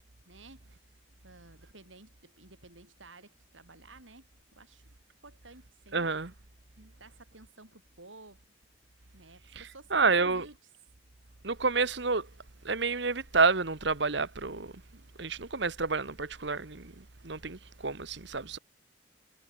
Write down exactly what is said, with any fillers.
né? Uh, dependente, independente da área que tu trabalhar, né? Eu acho importante sempre uhum. dar essa atenção pro povo, né? As pessoas são ah, eu humildes. No começo no, é meio inevitável não trabalhar pro... A gente não começa trabalhando no particular, nem, não tem como, assim, sabe?